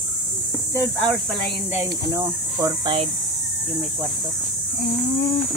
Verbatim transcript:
twelve hours pala yun dahil ano, four five yung may kwarto. Mm.